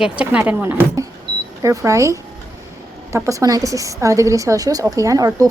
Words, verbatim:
Okay, check natin muna. Air fry. Tapos one ninety-six uh, degrees Celsius. Okay yan. Or two